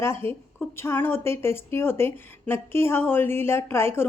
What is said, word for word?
आहे. खूप छान होते, टेस्टी होते. नक्की ह्या होळीला ट्राय करून